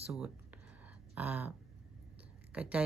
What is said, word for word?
สูตรอ่ากระจาย